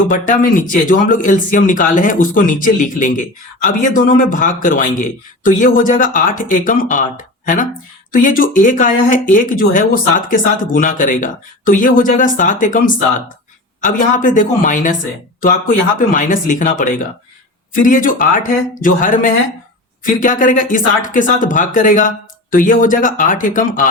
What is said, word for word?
तो बट्टा में नीचे जो हम लोग एलसीएम निकाले हैं उसको नीचे लिख लेंगे। अब ये दोनों में भाग करवाएंगे तो ये हो जाएगा आठ एकम आठ, है ना। तो ये जो एक आया है, एक जो है वो सात के साथ गुना करेगा तो ये हो जाएगा सात एकम सात। अब यहाँ पे देखो माइनस है तो आपको यहाँ पे माइनस लिखना पड़ेगा। फिर ये जो आठ है जो हर में है, फिर क्या करेगा, इस आठ के साथ भाग करेगा तो ये हो जाएगा आठ एकम आठ।